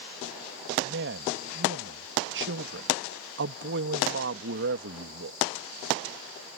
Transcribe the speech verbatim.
men, women, children, a boiling mob wherever you look.